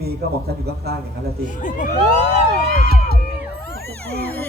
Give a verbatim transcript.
มีก็บอกฉันอยู่ข้างๆอย่างนั้นแหละสิ